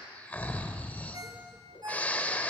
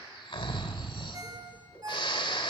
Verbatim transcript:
(no speech)